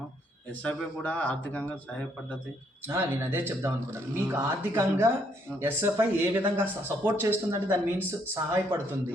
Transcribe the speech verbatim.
SIP కూడా ఆర్థికంగా సహాయపడ్డది. నేను అదే చెప్దాం అనుకున్నాను. మీకు ఆర్థికంగా ఎస్ఎఫ్ఐ ఏ విధంగా సపోర్ట్ చేస్తుందంటే దాని మీన్స్ సహాయపడుతుంది.